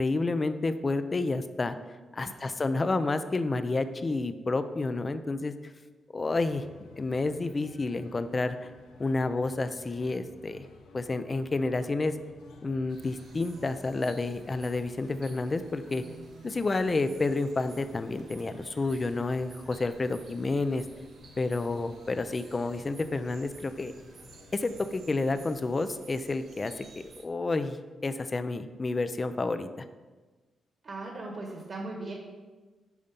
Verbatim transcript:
Increíblemente fuerte y hasta hasta sonaba más que el mariachi propio, ¿no? Entonces, ¡oy!, me es difícil encontrar una voz así, este, pues, en en generaciones, mm, distintas a la de a la de Vicente Fernández, porque, pues, igual, eh, Pedro Infante también tenía lo suyo, ¿no? Eh, José Alfredo Jiménez, pero pero sí, como Vicente Fernández, creo que ese toque que le da con su voz es el que hace que, ¡uy!, esa sea mi mi versión favorita. Ah, no, pues está muy bien.